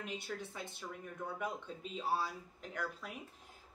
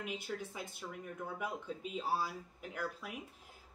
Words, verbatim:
nature decides to ring your doorbell. It could be on an airplane.